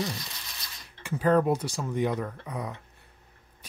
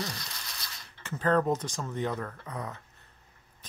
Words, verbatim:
good, comparable to some of the other uh,